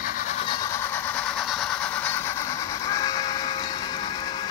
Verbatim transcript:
(no speech)